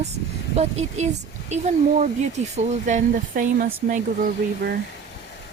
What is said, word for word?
but it is even more beautiful than the famous Meguro River.